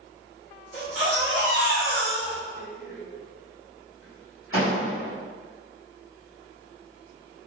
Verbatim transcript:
(no speech)